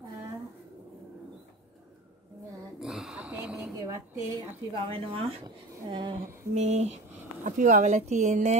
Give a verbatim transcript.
අපේ මේ ගෙවත්තේ අපි වවනවා මේ අපි වවලා තියෙන